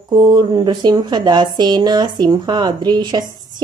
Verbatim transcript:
कूर् नृसिंहदासेन सिंहाद्रीशस्य